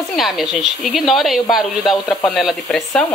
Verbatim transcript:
cozinhar, minha gente. Ignora aí o barulho da outra panela de pressão, ó.